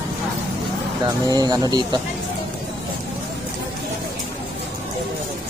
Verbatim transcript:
Daming ano dito.